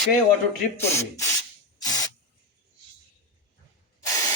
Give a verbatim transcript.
Auto trip করবে।